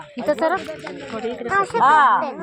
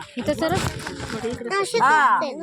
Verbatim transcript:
इथं सर